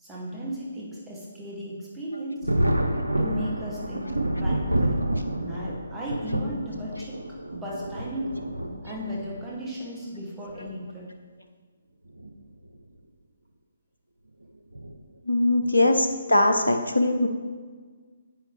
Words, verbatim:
Sometimes it takes a scary experience to make us think practically. Now, I even double check bus timing and weather conditions before any trip. Mm, yes, that's actually